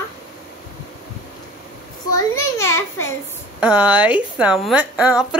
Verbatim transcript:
சொல்லுங்க ஃப்ரெண்ட்ஸ். ஐ செம்ம. அப்புறம்